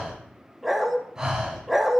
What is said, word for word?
(no speech)